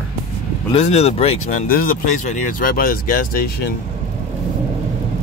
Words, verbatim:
But listen to the brakes, man. This is the place right here. It's right by this gas station.